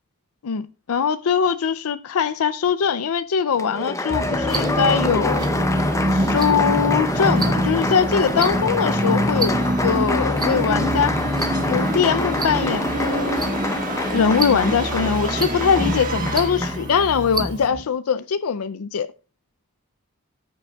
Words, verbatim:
嗯，然后最后就是看一下收证，因为这个完了之后不是应该有收证嘛，就是在这个当中的时候会有一个为玩家，由 D M 扮演人为玩家收证。我其实不太理解怎么叫做许大量为玩家收证，这个我没理解。